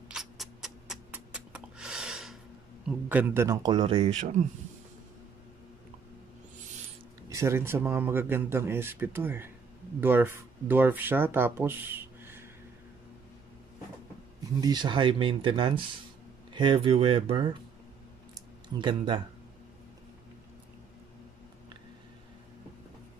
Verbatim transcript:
Ang ganda ng coloration. Isa rin sa mga magagandang S P to eh. Dwarf, dwarf siya, tapos hindi siya high maintenance. Heavy Weber. Ang ganda.